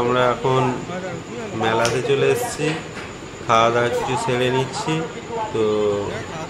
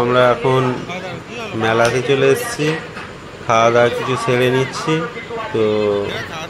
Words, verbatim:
আমরা এখন মেলাতে চলে এসেছি, খাওয়া দাওয়া কিছু সেরে নিচ্ছি। তো